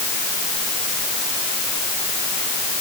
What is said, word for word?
(no speech)